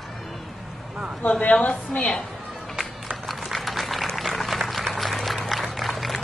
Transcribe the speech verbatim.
Lavella Smith.